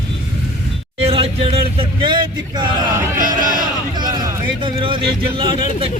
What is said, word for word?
ರಾಜ್ಯಾಡಳಿತಕ್ಕೆ ಧಿಕ್ಕಾರ, ರೈತ ವಿರೋಧಿ ಜಿಲ್ಲಾಡಳಿತಕ್ಕೆ